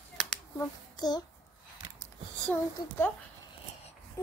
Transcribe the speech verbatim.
먹지. 심기대.